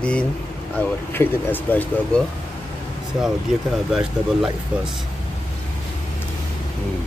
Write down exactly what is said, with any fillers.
Bean, I will treat it as vegetable, so I will give them a vegetable light first. Mm.